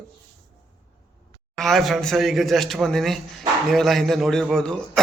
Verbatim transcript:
Hi friends, ಈಗ just ಬಂದೀನಿ. ನೀವೆಲ್ಲ ಹಿಂದೆ ನೋಡಿರ್ಬೋದು.